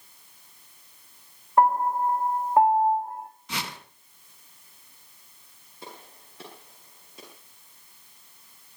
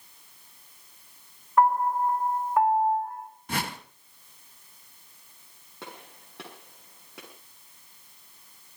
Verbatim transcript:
(no speech)